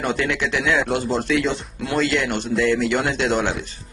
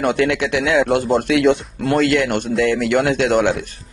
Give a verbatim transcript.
No tiene que tener los bolsillos muy llenos de millones de dólares.